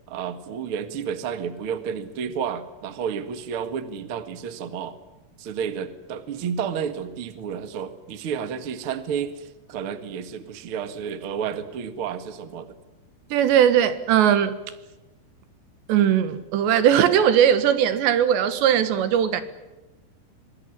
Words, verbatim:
啊、服务员基本上也不用跟你对话，然后也不需要问你到底是什么之类的，到已经到那种地步了。他说你去好像去餐厅，可能你也是不需要是额外的对话还是什么的。对对对，嗯嗯，额外对话，但我觉得有时候点餐如果要说点什么，就我感